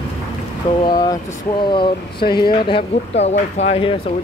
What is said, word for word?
So uh, just want to say here they have good uh, Wi-Fi here, so we